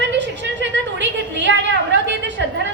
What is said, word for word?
शिक्षण क्षेत्रात उडी घेतली आणि अमरावती येथे श्रद्धानंद